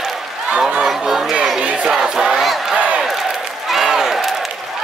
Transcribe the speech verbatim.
龙魂不灭，离色存。